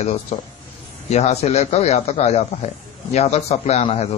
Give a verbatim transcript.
दोस्तों यहाँ से लेकर यहाँ तक आ जाता है, यहाँ तक सप्लाई आना है दोस्तों।